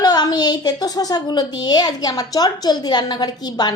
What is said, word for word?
আমি এই তেতো শশাগুলো দিয়ে আজকে আমার চট জলদি রান্নাঘরে কি বানাবো